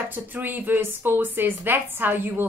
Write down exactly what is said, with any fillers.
chapter three verse four says that's how you will